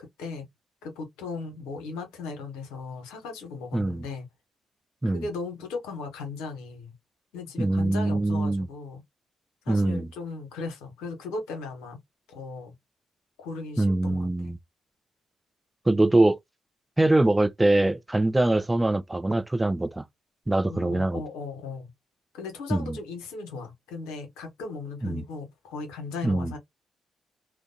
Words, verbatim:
그때 그 보통 뭐 이마트나 이런 데서 사가지고 음, 먹었는데 그게 음, 너무 부족한 거야, 간장이. 근데 집에 간장이 음, 없어가지고 사실 음, 좀 그랬어. 그래서 그것 때문에 아마 더 고르기 쉬웠던 것 같아. 음. 그 너도 회를 먹을 때 간장을 선호하는 파구나, 초장보다. 나도 그러긴 어, 어, 하거든. 어, 어. 근데 초장도 음, 좀 있으면 좋아. 근데 가끔 먹는 음, 편이고 거의 간장이 들어가 음. 서